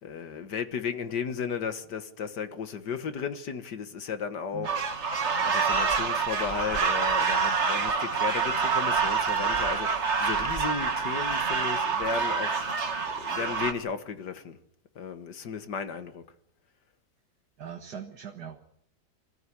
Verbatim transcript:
äh, weltbewegend in dem Sinne, dass, dass, dass da große Würfe drinstehen. Vieles ist ja dann auch Informationsvorbehalt oder nicht geklärt, da gibt es eine Kommissionsverwandte. Also diese riesigen Themen, finde ich, werden, auf, werden wenig aufgegriffen. Ähm, ist zumindest mein Eindruck. Ja, ich habe mir auch